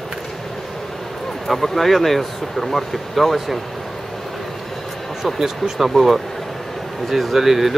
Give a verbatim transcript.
Обыкновенный супермаркет в Далласе. Ну, чтоб не скучно было, здесь залили